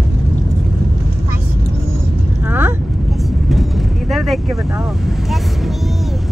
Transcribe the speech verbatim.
हाँ, इधर देख के बताओ।